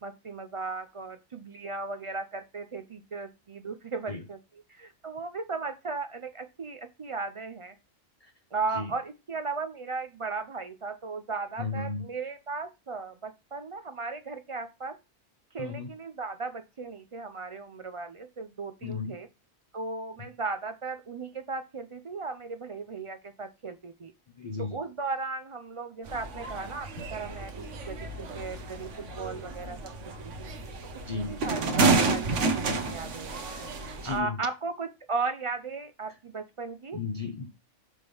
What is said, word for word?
मस्ती-मज़ाक और चुगलियाँ वग़ैरह करते थे टीचर्स की, दूसरे जी। बच्चों की। तो वो भी सब अच्छा लाइक अच्छी अच्छी यादें हैं। अ, जी। और इसके अलावा मेरा एक बड़ा भाई था, तो हुँ, हुँ, ज़्यादातर हुँ। मेरे पास बचपन में हमारे घर के आस-पास हुँ, खेलने के हुँ। लिए ज़्यादा बच्चे नहीं थे हमारे उम्र वाले, सिर्फ़ दो तीन हुँ। थे। तो मैं ज़्यादातर उन्हीं के साथ खेलती थी या मेरे बड़े भैया के साथ खेलती थी। जी, तो जी, जी। उस दौरान हम लोग जैसा आपने कहा ना आपकी तरह मैं भी गली क्रिकेट, गली फुटबॉल वग़ैरह सब खेलती थी। तो उसमें जी। भी सारी काफ़ी सारी अच्छी-अच्छी यादें हैं। अ, जी। आपको कुछ और यादें आपकी बचपन की? जी।